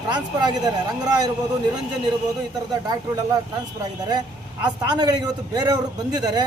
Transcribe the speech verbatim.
Transfer ಆಗಿದ್ದಾರೆ. ರಂಗರಾವ್ ಇರ್ಬೋದು, ನಿರಂಜನ್ ಇರ್ಬೋದು, ಈ ಥರದ ಡಾಕ್ಟ್ರುಗಳೆಲ್ಲ ಟ್ರಾನ್ಸ್ಫರ್ ಆಗಿದ್ದಾರೆ. ಆ ಸ್ಥಾನಗಳಿಗೆ ಇವತ್ತು ಬೇರೆಯವರು ಬಂದಿದ್ದಾರೆ.